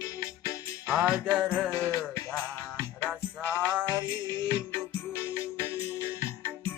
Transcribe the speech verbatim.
agar reda rasa rinduku.